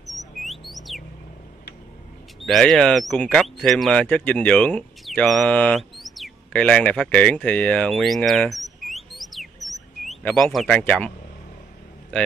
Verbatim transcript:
Để uh, cung cấp thêm uh, chất dinh dưỡng cho cây lan này phát triển thì uh, Nguyên uh, đã bón phân tan chậm. Đây